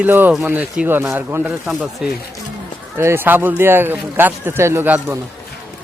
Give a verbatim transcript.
ছিল মানে ঠিক না আর ঘন্টারে চান্দাচ্ছি সাবল দিয়া গাঁথতে চাইলো গাঁথবো না।